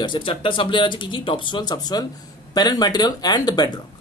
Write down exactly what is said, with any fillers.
এর চারটা sub layer আছে কি কি, top Soyel, সাবসোয়েল, parent material and bedrock.